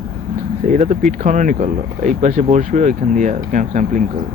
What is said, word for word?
এটা তো পিট খননই করলো, এই পাশে বসবে, ওইখান দিয়ে স্যাম্পলিং করবে।